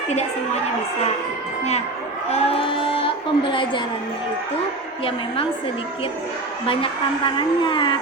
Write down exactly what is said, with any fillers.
tidak semuanya bisa. Nah, e, pembelajarannya itu ya memang sedikit banyak tantangannya.